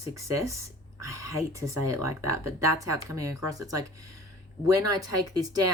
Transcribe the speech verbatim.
success. I hate to say it like that, but that's how it's coming across. It's like, when I take this down,